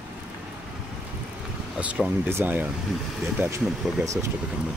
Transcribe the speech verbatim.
a strong desire, the attachment progresses to become